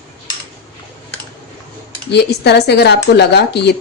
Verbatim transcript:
ये इस तरह से अगर आपको लगा कि ये